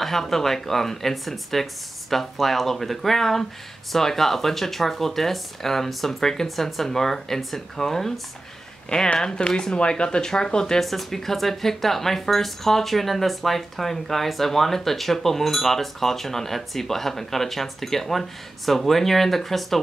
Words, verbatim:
I have the like um, instant sticks stuff fly all over the ground. So I got a bunch of charcoal discs, um, some frankincense and myrrh instant cones. And the reason why I got the charcoal disc is because I picked out my first cauldron in this lifetime, guys. I wanted the triple moon goddess cauldron on Etsy, but haven't got a chance to get one. So when you're in the crystal